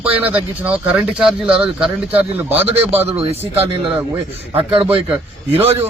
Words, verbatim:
పైన తగ్గించినావు. కరెంటు ఛార్జీలు ఆ రోజు కరెంటు ఛార్జీలు బాధుడే బాధుడు ఎస్సీ కాలనీలలో పోయి అక్కడ పోయి ఇక్కడ ఈ రోజు